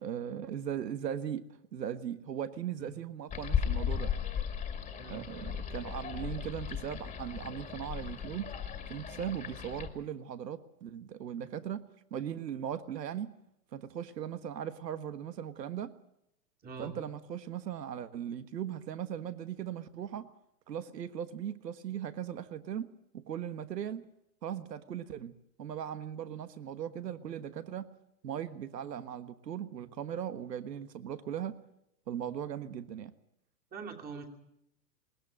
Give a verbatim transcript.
آه، الز- الزقازيق الزقازيق هو تيم الزقازيق هم اقوى ناس في الموضوع ده. آه، كانوا عاملين كده انتساب، عن- عاملين قناة على اليوتيوب في انتساب، وبيصوروا كل المحاضرات للد- والدكاترة ودي المواد كلها يعني. فانت تخش كده مثلا، عارف هارفارد مثلا والكلام ده، فانت اه. لما تخش مثلا على اليوتيوب هتلاقي مثلا المادة دي كده مشروحة كلاس A كلاس B كلاس C هكذا لاخر الترم، وكل الماتيريال خلاص بتاعت كل ترم. هما بقى عاملين برضو نفس الموضوع كده لكل الدكاترة، مايك بيتعلق مع الدكتور والكاميرا، وجايبين السبورات كلها. فالموضوع جامد جدا يعني. فاهمك، هو